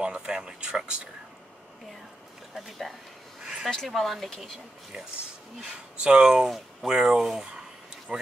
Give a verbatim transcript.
on the family truckster. Yeah, that'd be bad. Especially while on vacation. Yes. So we'll